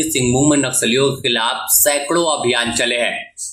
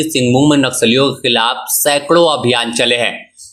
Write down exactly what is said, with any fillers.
सिंहभूम में नक्सलियों के खिलाफ सैकड़ों अभियान चले हैं।